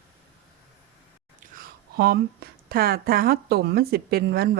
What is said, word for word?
หอมถ้าถ้าเฮาต้มมันสิเป็นหวาน